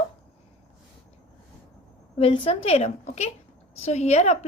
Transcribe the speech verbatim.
Wilson theorem. Okay, so here apply